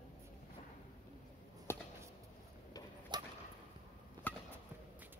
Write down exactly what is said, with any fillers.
(no speech)